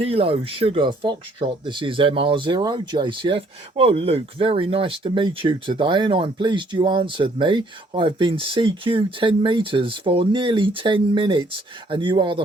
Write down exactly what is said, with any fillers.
Kilo Sugar Foxtrot, this is M R zero J C F. Well, Luke, very nice to meet you today, and I'm pleased you answered me. I've been C Q ten meters for nearly ten minutes, and you are the